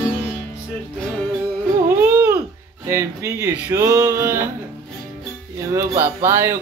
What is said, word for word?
Uhul! Tempinho de chuva. E o meu papai, eu